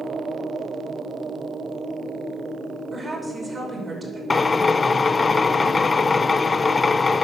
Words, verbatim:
Perhaps he's helping her to...